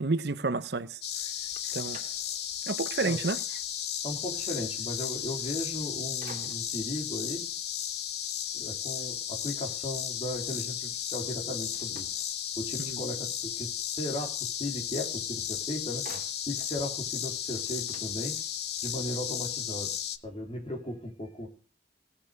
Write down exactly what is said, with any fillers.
um mix de informações. Então, é um pouco diferente, né? É um pouco diferente, mas eu, eu vejo um, um perigo aí é, com a aplicação da inteligência artificial diretamente sobre isso. O tipo de coleta que será possível, que é possível ser feita, né? E que será possível ser feito também de maneira automatizada, sabe? Eu me preocupo um pouco